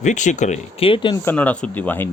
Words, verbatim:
ವೀಕ್ಷಕರೇ, K T N Kannada ಸುದ್ದಿವಾಹಿನಿ